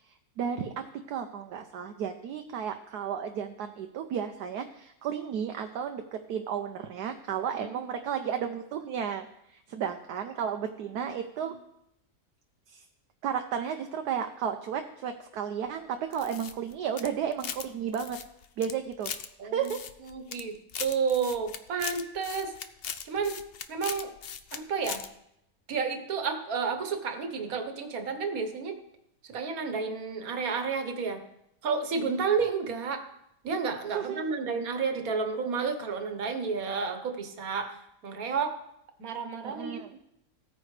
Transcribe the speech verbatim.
Dari artikel kalau nggak salah. Jadi kayak kalau jantan itu biasanya clingy atau deketin ownernya kalau emang mereka lagi ada butuhnya. Sedangkan kalau betina itu karakternya justru kayak kalau cuek cuek sekalian, tapi kalau emang clingy ya udah dia emang clingy banget. Biasanya gitu. Oh, gitu. Pantes. Cuman memang apa ya? Dia itu aku sukanya gini, kalau kucing jantan kan biasanya sukanya nandain area-area gitu ya. Kalau si buntal nih enggak, dia enggak enggak pernah nandain area di dalam rumah. Kalau nandain ya aku bisa ngereok, marah-marahin. Hmm.